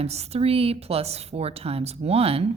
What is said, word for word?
times three plus four times one.